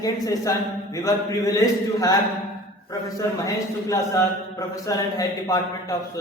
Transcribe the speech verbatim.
Second session, we were privileged to have Professor Mahesh Shukla sir, Professor and Head Department of